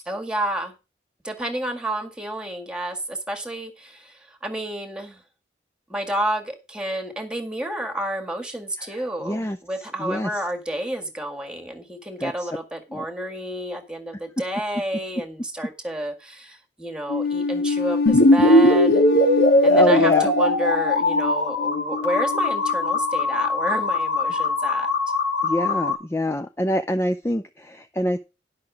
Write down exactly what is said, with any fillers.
Oh, yeah. Depending on how I'm feeling, yes, especially I mean, my dog can and they mirror our emotions too with Yes, however yes. our day is going, and he can get a That's so little bit true. ornery at the end of the day and start to, you know, eat and chew up his bed, and then Oh, I have to yeah. wonder, you know, "W where's my internal state at? Where are my emotions at?" Yeah, yeah, and I and I think and I